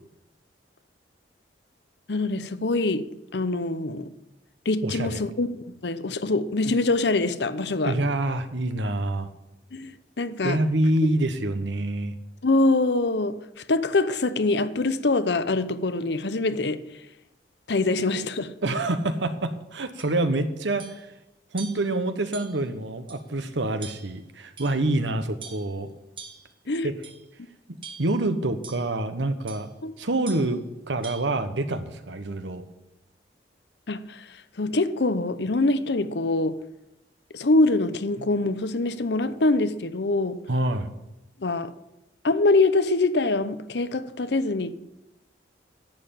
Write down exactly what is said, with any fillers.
なので、すごい、あの、立地おしゃれ。もすごい、おしそう、めちゃめちゃおしゃれでした、場所いが。やー、いいなー。エアなんか、ビーいいですよね。そう、二区画先にアップルストアがあるところに初めて滞在しました。それはめっちゃ、本当に表参道にもアップルストアあるし、うわ、いいな、そこ。え、夜とか、なんか、ソウルからは出たんですかいろいろ。あ、そう、結構いろんな人にこう、ソウルの近郊もおすすめしてもらったんですけど、はあ、あんまり私自体は計画立てずに